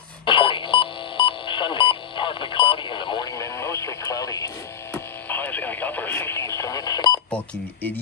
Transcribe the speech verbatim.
forty. Sunday, partly cloudy in the morning, then mostly cloudy. Highs in the upper fifties to mid-sixties. Fucking idiot.